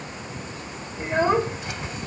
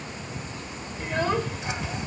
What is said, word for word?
Hello?